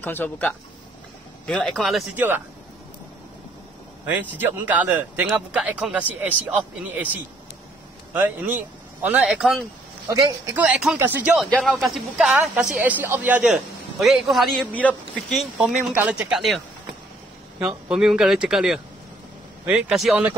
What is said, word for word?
Con so buka. Tengok aircon ala sejuk tak? Eh, sejuk bengkak ada. Tengah buka aircon kasih A C off, ini A C. Eh, ini owner aircon. Okey, ikut aircon kasih sejuk, jangan kasih buka ah, kasih A C off dia ada. Okey, ikut hari bila picking, pemain bengkak ala cekak dia. Tengok, pemain bengkak ala cekak dia. Okey, kasih owner